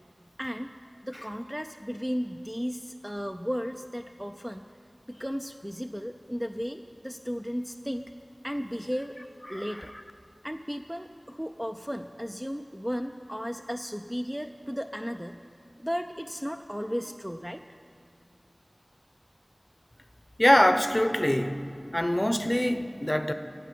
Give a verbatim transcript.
And the contrast between these uh, worlds that often becomes visible in the way the students think and behave later. And people who often assume one as a superior to the another, but it's not always true, right? Yeah, absolutely. And mostly that.